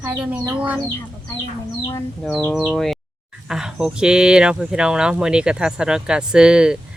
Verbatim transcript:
ไพ่ด้วยเมนูนค่ะไพ่ด้วยเมนูนโดยอ่ะโอเคเนาะพี่น้องเนาะมื้อนี้ก็ทัศนกะซื้อ